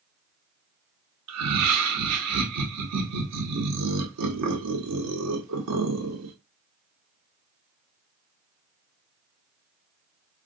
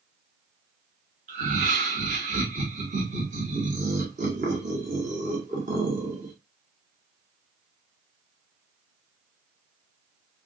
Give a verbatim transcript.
(no speech)